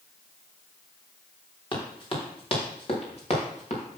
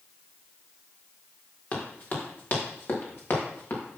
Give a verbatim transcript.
(no speech)